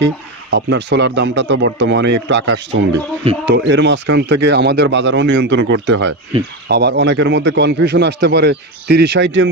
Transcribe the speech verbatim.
আপনার সোলার দামটা তো বর্তমানে একটু আকাশচুম্বী, তো এর মাঝখান থেকে আমাদের বাজারও নিয়ন্ত্রণ করতে হয়। আবার অনেকের মধ্যে কনফিউশন আসতে পারে তিরিশ আইটেম